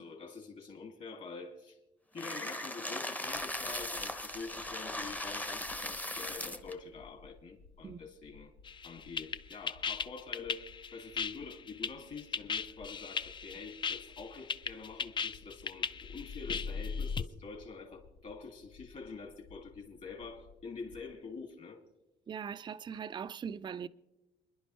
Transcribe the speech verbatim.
Also das ist ein bisschen unfair, weil die werden auch diese großen Firmen bezahlt und die großen Firmen, die wollen ganz, dass Deutsche da arbeiten. Und deswegen haben die ja, ein paar Vorteile. Ich weiß nicht, wie du, wie du das siehst, wenn du jetzt quasi sagst, okay, hey, ich würde es auch richtig gerne machen, findest du das so ein unfaires Verhältnis, dass die Deutschen dann einfach deutlich so viel verdienen als die Portugiesen selber in demselben Beruf, ne? Ja, ich hatte halt auch schon überlegt,